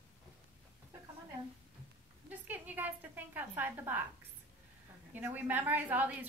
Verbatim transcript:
So come on in. I'm just getting you guys to think outside the box. You know, we memorize all these